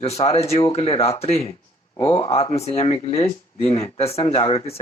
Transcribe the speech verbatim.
जो सारे जीवों के लिए रात्रि है वो आत्म संयमी के लिए दिन है। तत्सम जागृति